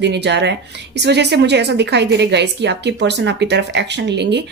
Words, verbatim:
देने जा रहा है। इस वजह से मुझे ऐसा दिखाई दे रहा है गाइस कि आपके पर्सन आपकी तरफ एक्शन लेंगे